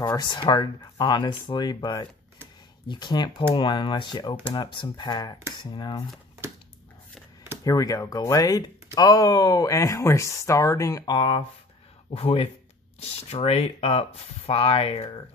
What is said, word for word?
Charizard, honestly, but you can't pull one unless you open up some packs, you know? Here we go, Gallade. Oh, and we're starting off with straight up fire.